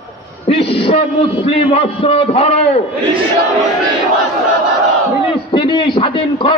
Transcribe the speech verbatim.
বিশ্ব মুসলিম অস্ত্র ধরো, ফিলিস্তিনি স্বাধীন